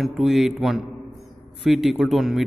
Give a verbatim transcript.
two eight one feet equal to one meter.